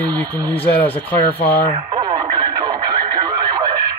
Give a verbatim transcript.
You can use that as a clarifier.